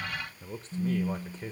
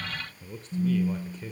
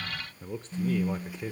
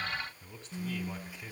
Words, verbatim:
It looks to me like a case